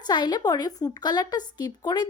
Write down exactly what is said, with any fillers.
চাইলে পরে ফুড কালারটা স্কিপ করে